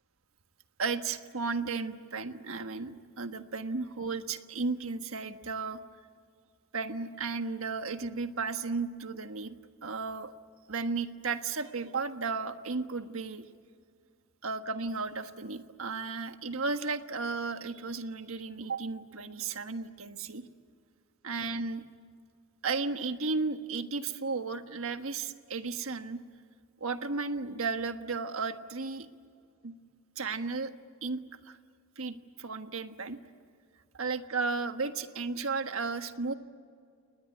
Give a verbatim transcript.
It's fountain pen. I mean, uh, the pen holds ink inside the pen, and uh, it will be passing through the nib. Uh, when it touches the paper, the ink would be uh, coming out of the nib. Uh, it was like uh, it was invented in eighteen twenty-seven, we can see. And in eighteen eighty-four, Lewis Edison, Waterman developed a, a three channel ink feed fountain pen, uh, like uh, which ensured a smooth